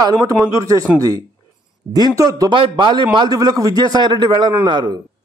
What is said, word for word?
అనుమతి మంజూరు చేసింది. దీంతో దుబాయ్, బాలి, మాల్దీవులకు విజయసాయిరెడ్డి వెళ్లనున్నారు.